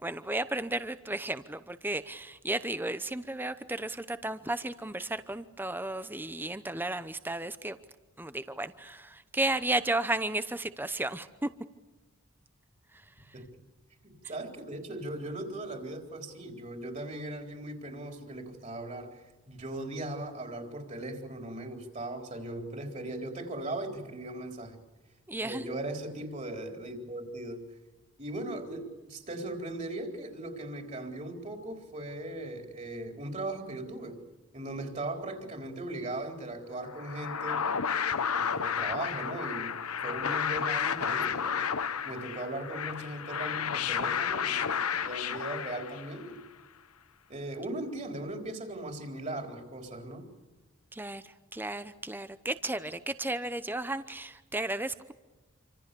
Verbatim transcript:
Bueno, voy a aprender de tu ejemplo, porque ya te digo, siempre veo que te resulta tan fácil conversar con todos y entablar amistades que digo, bueno, ¿qué haría Johan en esta situación? Sabes que de hecho yo, yo no toda la vida fue así. Yo, yo también era alguien muy penoso que le costaba hablar. Yo odiaba hablar por teléfono, no me gustaba. O sea, yo prefería, yo te colgaba y te escribía un mensaje. Ya, Eh, yo era ese tipo de, de introvertido. Y bueno, eh, te sorprendería que lo que me cambió un poco fue eh, un trabajo que yo tuve, en donde estaba prácticamente obligado a interactuar con gente eh, por trabajo, ¿no? Y fueron unos dos años ahí. Me tocó hablar con mucha gente random por teléfono y en vida real también. Eh, uno entiende, uno empieza como a asimilar las cosas, ¿no? claro, claro, claro. Qué chévere, qué chévere, Johan. Te agradezco